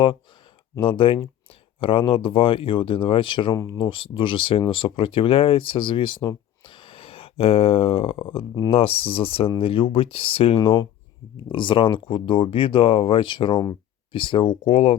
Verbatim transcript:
на день. Рано два і один вечором. Ну, дуже сильно супротивляється, звісно. Е, нас за це не любить сильно. Зранку до обіду, а вечором після укола.